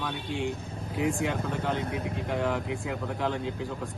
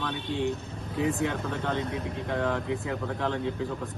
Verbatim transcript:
మనకి కేసీఆర్ పథకాలు ఇంటింటికి కేసీఆర్ పథకాలు అని చెప్పేసి ఒక